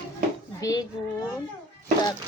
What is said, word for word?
বেগুন,